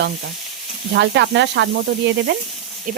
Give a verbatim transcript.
লঙ্কা, ঝালটা আপনারা স্বাদ মতো দিয়ে দেবেন।